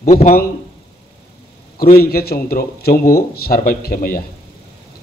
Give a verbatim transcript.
Bufang kruing ke congdro congbu sarbaik kemaya.